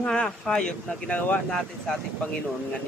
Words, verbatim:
Nga hayop na ginawa natin sa ating Panginoon nga